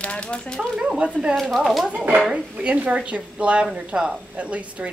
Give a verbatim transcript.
Bad, was it? Oh no, it wasn't bad at all. I wasn't worried. We invert your lavender top at least three